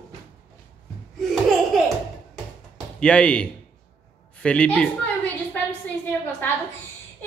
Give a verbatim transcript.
E aí? Felipe... Esse foi o vídeo, espero que vocês tenham gostado.